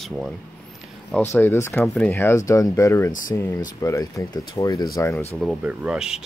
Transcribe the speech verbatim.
one. I'll say this company has done better in seams, but I think the toy design was a little bit rushed.